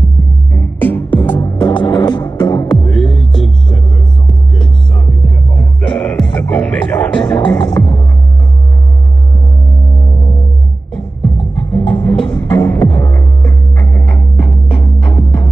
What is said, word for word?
Desde Jefferson, quem sabe que é bom dança com o melhor.